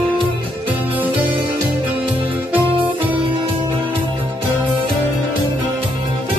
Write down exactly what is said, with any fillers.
(no speech)